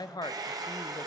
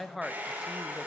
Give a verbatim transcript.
iHeart